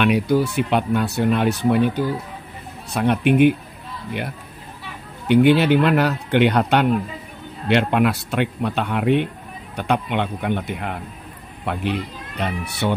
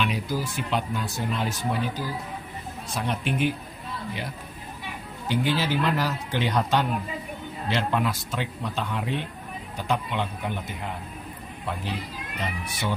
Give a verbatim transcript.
Itu sifat nasionalismenya itu sangat tinggi, ya. Tingginya di mana? Kelihatan biar panas terik matahari tetap melakukan latihan pagi dan sore.